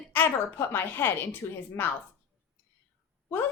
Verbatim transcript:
ever put my head into his mouth.